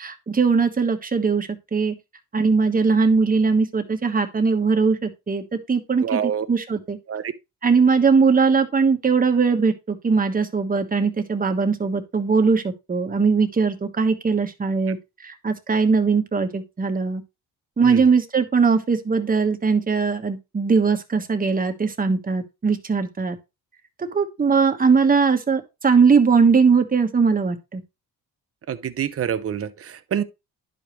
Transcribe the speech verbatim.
जेवणाचं लक्ष देऊ शकते आणि माझ्या लहान मुलीला मी स्वतःच्या हाताने भरवू शकते, तर ती पण किती वॉव! खुश होते. भारी. आणि माझ्या मुलाला पण तेवढा वेळ भेटतो, की माझ्यासोबत आणि त्याच्या बाबांसोबत तो बोलू शकतो. आम्ही विचारतो, "काय केलं शाळेत? आज काय नवीन प्रोजेक्ट झाला?" माझे हं. मिस्टर पण ऑफिसबद्दल त्यांच्या अ, दिवस कसा गेला ते सांगतात, विचारतात. तर खूप मग आम्हाला असं चांगली बॉन्डिंग होते असं मला वाटतं. अगदी खरं बोललात. पण